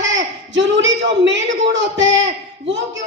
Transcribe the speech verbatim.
है, जरूरी जो मेन गुण होते हैं वो क्यों